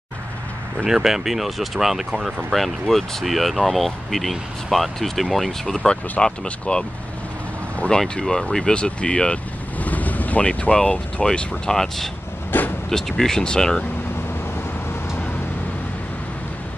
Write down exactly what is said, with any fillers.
We're near Bambino's, just around the corner from Brandon Woods, the uh, normal meeting spot Tuesday mornings for the Breakfast Optimist Club. We're going to uh, revisit the uh, twenty twelve Toys for Tots distribution center.